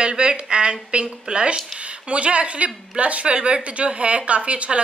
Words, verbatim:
Velvet and pink blush. मुझे actually blush velvet जो है काफ़ी अच्छा लगा